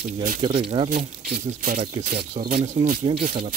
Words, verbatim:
pues ya hay que regarlo. Entonces, para que se absorban esos nutrientes a la